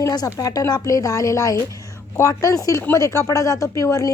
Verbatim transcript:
असा पॅटर्न आपले इथं आलेला आहे. कॉटन सिल्कमध्ये कपडा जातो प्युअरली